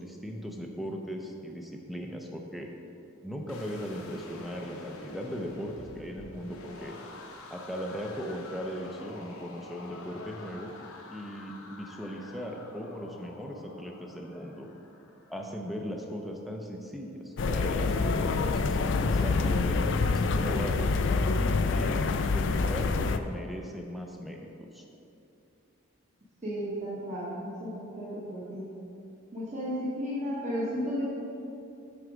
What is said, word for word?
distintos deportes y disciplinas, porque nunca me deja de impresionar la cantidad de deportes que hay en el mundo, porque a cada rato o en cada edición uno conoce un deporte nuevo y visualizar cómo los mejores atletas del mundo hacen ver las cosas tan sencillas. Merece más méritos. Sí, tal cual, mucha disciplina, pero siento que